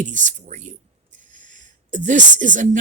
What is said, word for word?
for you. This is another